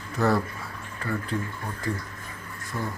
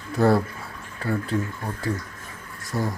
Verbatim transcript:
twelve, thirteen, fourteen. So